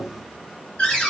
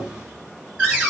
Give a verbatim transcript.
(no speech)